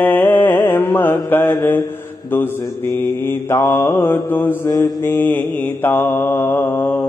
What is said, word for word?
मगर दुज़दीदा दुज़दीदा।